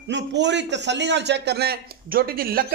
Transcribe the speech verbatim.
ਨੂੰ ਪੂਰੀ ਤਸੱਲੀ ਨਾਲ ਚੈੱਕ ਕਰਨਾ ਹੈ। ਜੋਟੀ ਦੀ ਲੱਕੜ